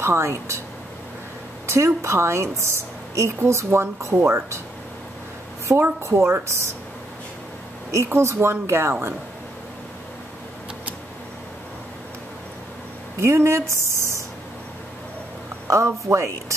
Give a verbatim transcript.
pint. Two pints equals one quart. Four quarts equals one gallon. Units of weight.